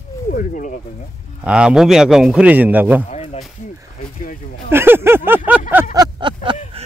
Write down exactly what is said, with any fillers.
이렇게 올라갔거든요. 아, 몸이 약간 웅크려진다고? 아니, 나 힘, 갈증하지 마.